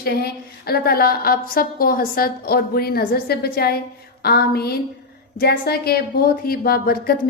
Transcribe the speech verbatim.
रहें। अल्लाह ताला आप सबको हसद और बुरी नज़र से बचाए, आमीन। जैसा कि बहुत ही बाबरकत